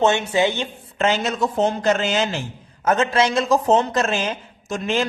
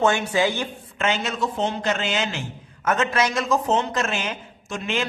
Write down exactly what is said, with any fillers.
Points है ये triangle को फॉर्म कर रहे हैं नहीं। अगर ट्रायंगल को फॉर्म कर रहे हैं तो नेम